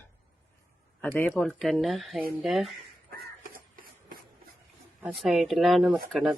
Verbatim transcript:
അതേപോലെ തന്നെ അതിൻ്റെ ആ സൈഡിലാണ് നിൽക്കുന്നത്.